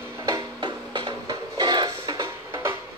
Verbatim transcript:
Yes.